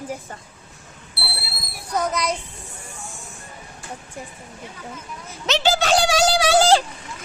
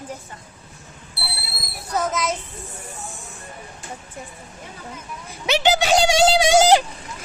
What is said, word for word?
చేస్తా. So guys వచ్చేస్తుంది బిడ్డ బిడ్డ